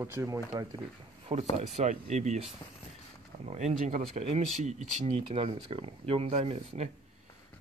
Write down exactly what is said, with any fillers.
ご注文いただいているフォルツァ エスアイエービーエス、 あのエンジン形式は エムシーじゅうに ってなるんですけども、よんだいめですね。